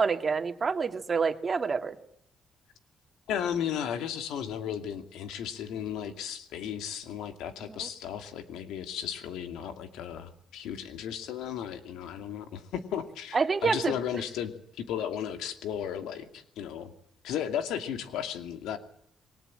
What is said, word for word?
again, you probably just are like, yeah, whatever. Yeah, I mean, uh, I guess if someone's never really been interested in like space and like that type of stuff, like maybe it's just really not like a huge interest to them. I, you know, I don't know. I think you I've have just to. never understood people that want to explore, like, you know, because that's a huge question that